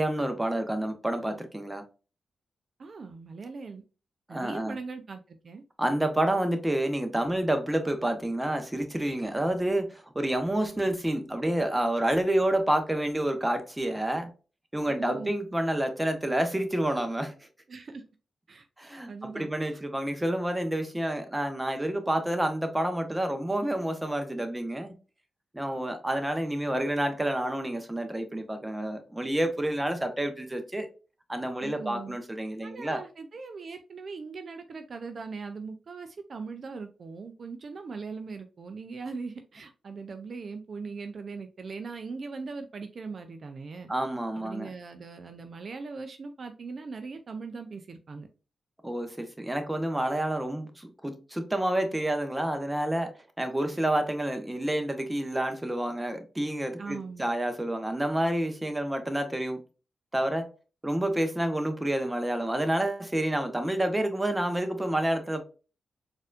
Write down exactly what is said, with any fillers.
ம்னு ஒரு படம் இருக்கு. அந்த படம் பார்த்திருக்கீங்களா? ஆ மலையாள ஆ, நெறைய ஆ. படங்கள் பார்த்துருக்கேன். அந்த படம் வந்துட்டு நீங்க தமிழ் டப்ல போய் பார்த்தீங்கன்னா சிரிச்சுருவீங்க. அதாவது ஒரு எமோஷனல் சீன் அப்படியே அ ஒரு அழுகையோட பார்க்க வேண்டிய ஒரு காட்சிய, இவங்க ஓ! டப்பிங் பண்ண லட்சணத்துல சிரிச்சுருவோம் நாம. அப்படி அதுதான். பண்ணி வச்சிருப்பாங்க. நீங்க சொல்லும்போது இந்த விஷயம் நான் நான் இதுவரைக்கும் பார்த்ததுல அந்த படம் மட்டும் தான் ரொம்பவுமே மோசமா இருந்துச்சு டப்பிங்கு. நான் ஒ அதனால இனிமே வருகிற நாட்கள்ல நானும் நீங்க சொன்ன ட்ரை பண்ணி பார்க்குறேங்க. மொழியே புரியலனாலும் சப்டைட்டில்ஸ் வச்சு அந்த மொழியில ஓஹோ! பார்க்கணும்னு சொல்றீங்க ஆனா இல்லைங்களா? ஹிதயம் ஏற்கனவே இங்க நடக்கிற கதை தானே. அது முக்காவாசி தமிழ் தான் இருக்கும். கொஞ்சம் தான் மலையாளமே இருக்கும். நீங்க அது அது டப்ல ஏன் போனீங்கன்றதே எனக்கு தெரியல. ஏன்னா இங்க வந்து அவர் படிக்கிற மாரி தானே. ஆமா, அப்ப ஆமாங்க. நீங்க அத அந்த மலையாள வெர்ஷனும் பார்த்தீங்கன்னா, நெறைய தமிழ் தான் பேசியிருப்பாங்க. ஓ! சரி, சரி. எனக்கு வந்து மலையாளம் ரொம்ப சு குத் சுத்தமாவே தெரியாதுங்களா, அதனால எனக்கு ஒரு சில வார்த்தைகள் இல்லைன்றதுக்கு இல்லான்னு சொல்லுவாங்க. டீங்கிறதுக்கு ஆம். சாயா சொல்லுவாங்க. அந்த மாரி விஷயங்கள் மட்டும் தான் தெரியும். தவிர ரொம்ப பேசினா அங்க ஒண்ணும் புரியாது மலையாளம். அதனால சரி நம்ம தமிழ் டப்பே இருக்கும்போது நாம எதுக்கு போய் மலையாளத்துல